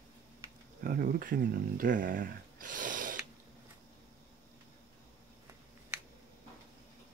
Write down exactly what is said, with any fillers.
이렇게 생겼는데